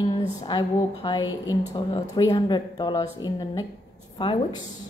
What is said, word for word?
means I will pay in total three hundred dollars in the next five weeks.